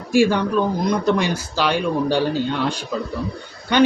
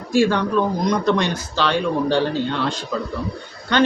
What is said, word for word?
ప్రతి దాంట్లో ఉన్నతమైన స్థాయిలో ఉండాలని ఆశపడతాం. కానీ